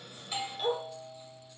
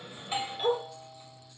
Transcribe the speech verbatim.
(no speech)